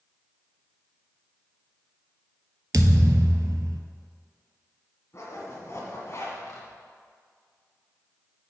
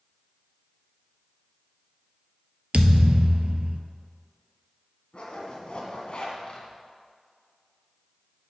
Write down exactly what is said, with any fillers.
(no speech)